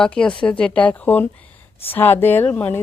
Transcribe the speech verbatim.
বাকি আছে যেটা এখন ছাদের মানে